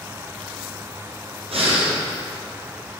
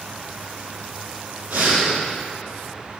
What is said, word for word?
(no speech)